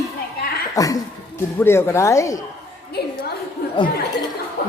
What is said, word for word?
ไหนกันกินผู้เดียวก็ได้กินด้วย